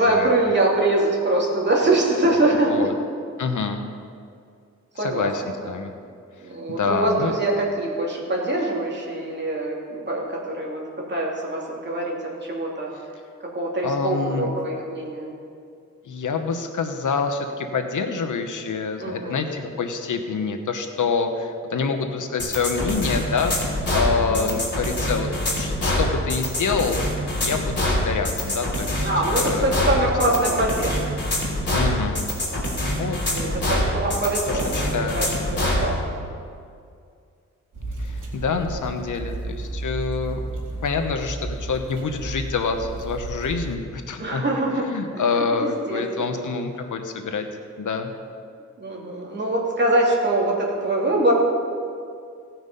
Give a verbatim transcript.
Крылья обрезать просто, да? Согласен с вами. Вот у вас Да, друзья ну, какие? Больше поддерживающие или по- которые вот пытаются вас отговорить от чего-то, какого-то рискованного, по ам, их мнению? я бы сказал, все-таки поддерживающие, это, Мгм. знаете, в какой степени? То, что вот они могут высказать свое мнение, да, а, как говорится, вот, ш- что бы ты ни сделал, я буду повторяться, да, то есть, А, ну это, кстати, самая классная поддержка. мгм. Вот, Это то, что вам повезло, тоже что считаю. такая поддержка. Да, на самом деле. То есть, э, понятно же, что этот человек не будет жить за вас, за вашу жизнь, поэтому, э, как говорится, вам Естественно. самому приходится выбирать. Да. Мгм. Ну вот сказать, что вот это твой выбор,